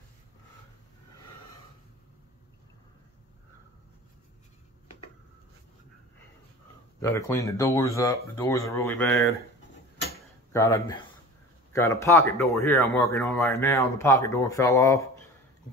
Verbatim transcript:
Got to clean the doors up. The doors are really bad. Got a got a pocket door here I'm working on right now. The pocket door fell off.